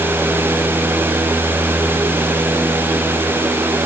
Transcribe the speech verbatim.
(no speech)